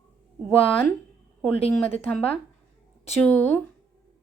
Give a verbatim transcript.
one होल्डिंगमध्ये थांबा, to